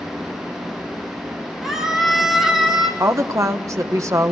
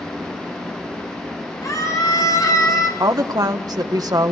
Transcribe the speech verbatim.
All the clouds that we saw